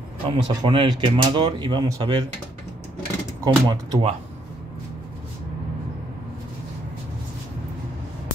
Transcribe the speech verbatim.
Vamos a poner el quemador y vamos a ver cómo actúa.